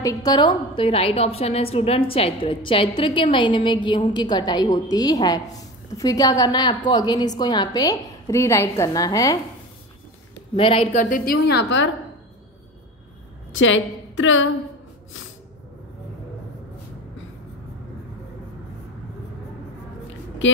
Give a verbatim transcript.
टिक करो। तो right option है स्टूडेंट चैत्र। चैत्र के महीने में गेहूं की कटाई होती है। तो फिर क्या करना है आपको, अगेन इसको यहाँ पे रीराइट करना है। मैं राइट कर देती हूँ यहाँ पर, चैत्र के